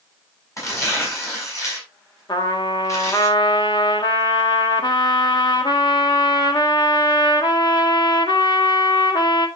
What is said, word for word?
(no speech)